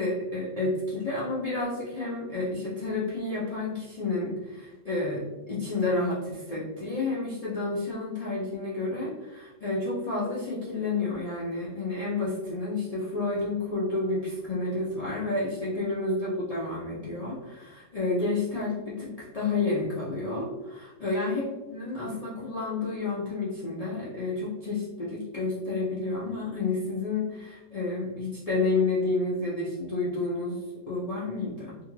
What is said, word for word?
Eee, etkili ama birazcık hem, eee, işte, terapiyi yapan kişinin, eee, içinde rahat hissettiği hem, işte, danışanın tercihine göre, eee, çok fazla şekilleniyor. Yani, hani, en basitinden, işte, Freud'un kurduğu bir psikanaliz var ve, işte, günümüzde bu devam ediyor. Eee, Gestalt bir tık daha yeni kalıyor. Eee, yani, hepsinin aslında kullandığı yöntem içinde, eee, çok çeşitlilik gösterebiliyor ama, hani, sizin Eee, hiç deneyimlediğiniz ya da, işte, duyduğunuz, ııı, var mıydı?